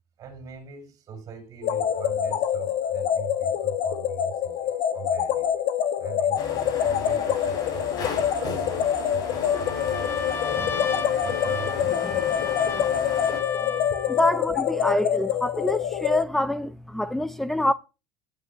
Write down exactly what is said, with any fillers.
And maybe society will one day stop judging people for being single or married and instead celebrate people for being alone and trusting each other without expectations. That would be ideal. Happiness share having happiness shouldn't have